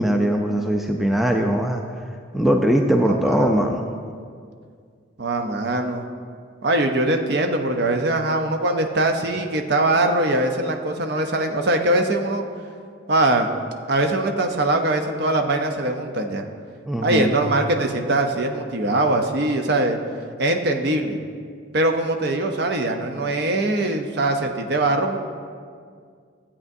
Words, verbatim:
Me abrieron proceso disciplinario, mamá. Ando triste por todo, mano. Ah, mano. Ah, yo, yo te entiendo, porque a veces, ajá, uno cuando está así, que está barro y a veces las cosas no le salen. O sea, es que a veces uno, ah, a veces uno es tan salado que a veces todas las vainas se le juntan ya. Uh-huh. Ay, es normal que te sientas así, desmotivado, así, o sea, es, es entendible. Pero como te digo, o sea, la idea no, no es, o sea, sentirte barro.